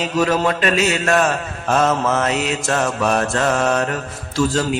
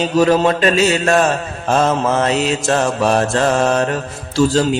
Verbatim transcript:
गुरमटलेला हा मायेचा बाजार, तुझ मी